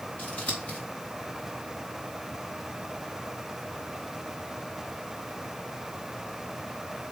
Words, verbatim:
(no speech)